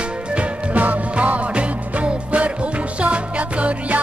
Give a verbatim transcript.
Vad har du då för orsak att sörja?